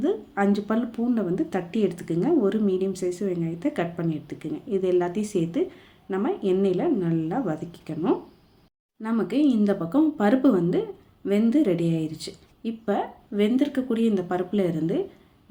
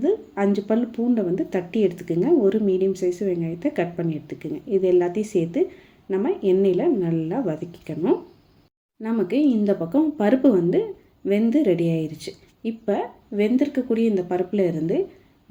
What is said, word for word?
அஞ்சு பல் பூண்டை வந்து தட்டி எடுத்துக்கோங்க. ஒரு மீடியம் சைஸ் வெங்காயத்தை கட் பண்ணி எடுத்துக்கோங்க. இது எல்லாத்தையும் சேர்த்து நம்ம எண்ணெயில் நல்லா வதக்கிக்கணும். நமக்கு இந்த பக்கம் பருப்பு வந்து வெந்து ரெடி ஆயிடுச்சு. இப்போ வெந்திருக்கக்கூடிய இந்த பருப்பில் இருந்து